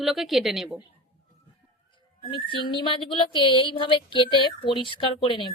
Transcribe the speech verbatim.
গুলোকে কেটে নেব। আমি চিংড়ি মাছগুলোকে এইভাবে কেটে পরিষ্কার করে নেব।